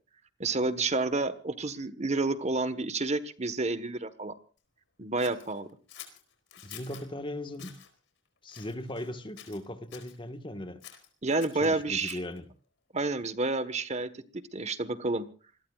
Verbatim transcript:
Mesela dışarıda otuz liralık olan bir içecek bizde elli lira falan. Bayağı pahalı. Sizin kafeteryanızın size bir faydası yok ki. O kafeterya kendi kendine Yani bayağı bir çalışıyor gibi ş- yani. aynen biz bayağı bir şikayet ettik de işte bakalım.